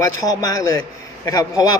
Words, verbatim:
ว่าชอบมากเลยนะครับเพราะว่า